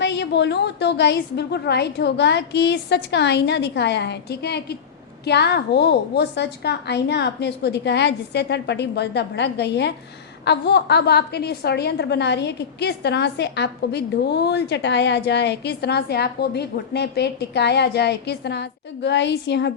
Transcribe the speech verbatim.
मैं ये बोलूँ तो गाइस बिल्कुल राइट होगा कि सच का आईना दिखाया है, ठीक है, कि क्या हो वो सच का आईना आपने इसको दिखाया है, जिससे थर्ड पार्टी बर्दा भड़क गई है। अब वो अब आपके लिए षड्यंत्र बना रही है कि किस तरह से आपको भी धूल चटाया जाए, किस तरह से आपको भी घुटने पे टिकाया जाए, किस तरह से। तो गाइस यहाँ